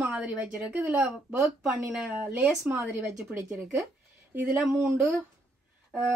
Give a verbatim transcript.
மாதிரி வச்சிருக்கு. இதுல வர்க் பண்ணின லேஸ் மாதிரி வச்சு பிடிச்சிருக்கு. இதுல மூன்று